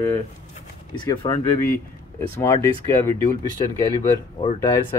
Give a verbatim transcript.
इसके फ्रंट पे भी स्मार्ट डिस्क है विद ड्यूल पिस्टन कैलिबर और टायर